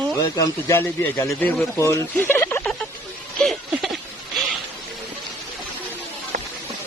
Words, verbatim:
Welcome to Jollibee, Jollibee Whipple.